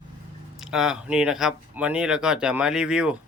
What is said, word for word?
อ้าวนี่นะครับวันนี้เราก็จะมารีวิว